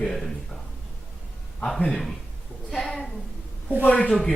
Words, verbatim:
해야 됩니까? 앞에 내용이 포괄적이어야